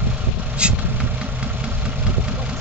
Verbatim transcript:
(no speech)